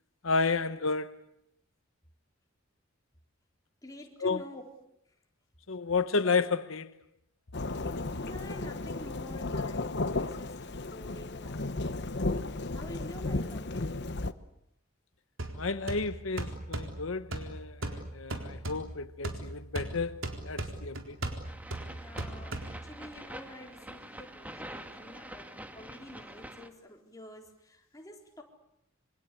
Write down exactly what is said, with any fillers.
Hi, I'm good. Great to know. So, so what's your life update? Uh, nothing more. Life is just going fine. How is your life update? My life is going good, uh, and uh, I hope it gets even better. That's the update. Yeah, actually, you know, I received a call. I mean, I've already married since some years. I just talk.